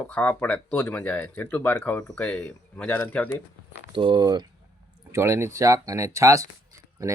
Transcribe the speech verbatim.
ખાવા પડે તો જ મજા આવે, જેટલું બહાર ખાવ એટલું કંઈ મજા નથી આવતી. તો ચોળીની શાક અને છાશ અને